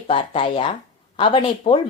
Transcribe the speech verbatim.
பார்த்தாயா? அவனைப் போல்